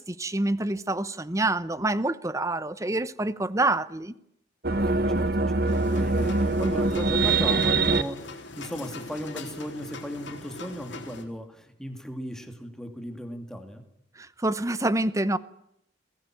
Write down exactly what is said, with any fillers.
mentre li stavo sognando, ma è molto raro, cioè io riesco a ricordarli. Okay, certo, certo. Poi durante la giornata quando insomma se fai un bel sogno, se fai un brutto sogno, anche quello influisce sul tuo equilibrio mentale? Fortunatamente no.